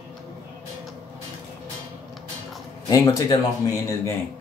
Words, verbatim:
They ain't gonna take that long for me in this game.